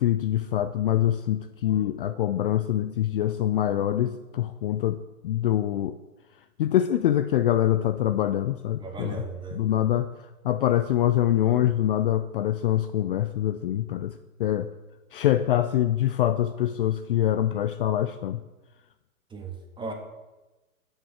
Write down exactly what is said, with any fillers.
Sinto de fato, mas eu sinto que a cobrança nesses dias são maiores por conta do de ter certeza que a galera tá trabalhando, sabe? É, Trabalhando, né? do nada aparecem umas reuniões, do nada aparecem umas conversas assim, parece que quer checar se de fato as pessoas que eram para estar lá estão. Sim. Ó,